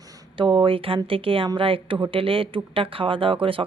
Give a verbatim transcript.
তো এখান থেকে আমরা একটু হোটেলে টুকটাক খাওয়া দাওয়া করে